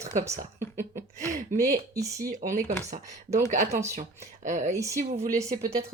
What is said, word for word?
comme ça. Mais ici, on est comme ça. Donc, attention. Euh, ici, vous vous laissez peut-être